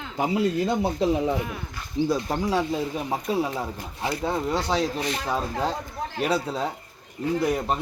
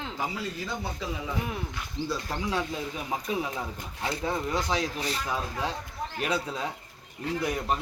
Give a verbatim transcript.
தமிழ் இன மக்கள் நல்லா இருக்கணும், இந்த தமிழ்நாட்டில் இருக்கிற மக்கள் நல்லா இருக்கணும். அதுக்காக விவசாயத்துறை சார்ந்த இடத்துல இந்த பகுதி